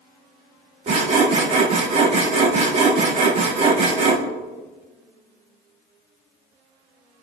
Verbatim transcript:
(no speech)